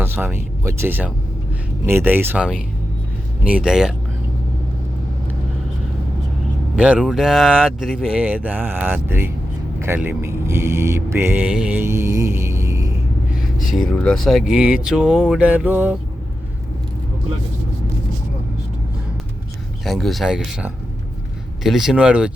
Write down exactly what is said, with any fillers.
స్వామి వచ్చేసాం. నీ దయ స్వామి, నీ దయ. గరుడాద్రి వేదాద్రి కలిమి ఈ పేయి సిరుల సగి చూడరు. Thank you Sai Krishna. తెలిసినవాడు వచ్చి